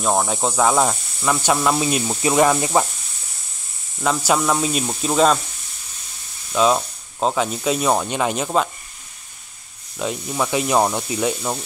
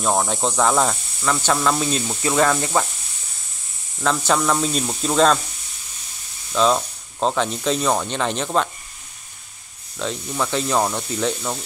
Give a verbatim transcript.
nhỏ này có giá là năm trăm năm mươi nghìn một kg nhé các bạn. năm trăm năm mươi nghìn một kg. Đó, có cả những cây nhỏ như này nhé các bạn. Đấy, nhưng mà cây nhỏ nó tỷ lệ nó